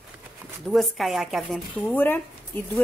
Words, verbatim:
Duas caiaque aventura e duas